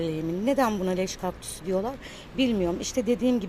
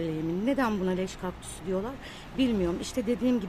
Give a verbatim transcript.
Neden buna leş kaktüsü diyorlar bilmiyorum. İşte dediğim gibi